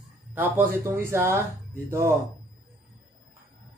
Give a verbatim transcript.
Tapos itong isa dito.